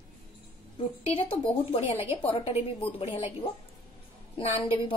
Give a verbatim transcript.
रुटी रे तो बहुत बढ़िया लगे, परोटा रे भी बहुत बढ़िया लगिवो, नान रे भी